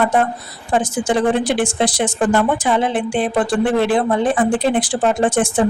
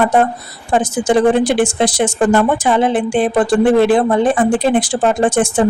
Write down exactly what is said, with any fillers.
మత పరిస్థితుల గురించి డిస్కస్ చేసుకుందాము. చాలా లెంత్ అయిపోతుంది వీడియో మళ్ళీ, అందుకే నెక్స్ట్ పార్ట్లో చేస్తున్నాను.